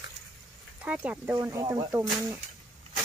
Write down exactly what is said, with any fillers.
ถ้าจับโดนไอ้ตุ่มๆมันเนี่ย